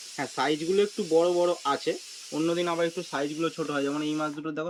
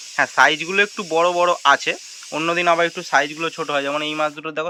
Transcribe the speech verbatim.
হ্যাঁ সাইজগুলো একটু বড় বড় আছে, অন্যদিন আবার একটু সাইজগুলো ছোট হয়। যেমন এই মাছ দুটো দেখো